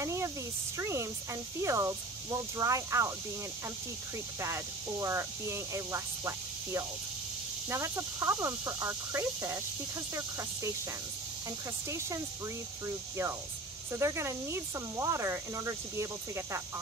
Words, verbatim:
Any of these streams and fields will dry out being an empty creek bed or being a less wet field. Now that's a problem for our crayfish because they're crustaceans, and crustaceans breathe through gills. So they're going to need some water in order to be able to get that